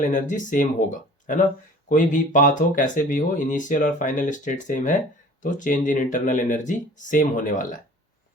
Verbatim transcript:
Energy same होगा, है ना। कोई भी पाथ हो, कैसे भी हो, इनिशियल और फाइनल स्टेट सेम है तो change in internal energy same होने वाला है।